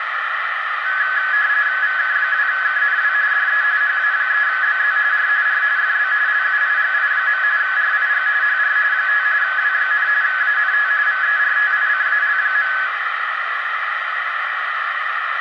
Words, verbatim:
(no speech)